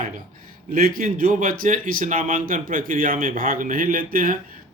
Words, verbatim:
आएगा। लेकिन जो बच्चे इस नामांकन प्रक्रिया में भाग नहीं लेते हैं